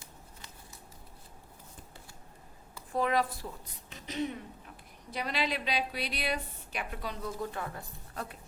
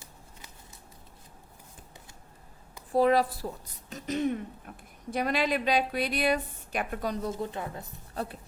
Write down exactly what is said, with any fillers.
Four of Swords. Okay. Gemini, Libra, Aquarius, Capricorn, Virgo, Taurus. Okay.